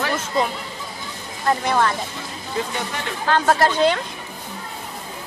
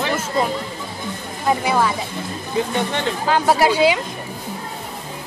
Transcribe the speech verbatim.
Ушком. Мармеладок. Мам, покажи.